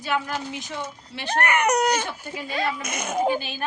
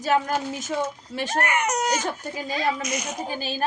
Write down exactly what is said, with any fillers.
যে আমরা মিশো মেশো এইসব থেকে নেই, আমরা মেশো থেকে নেই না।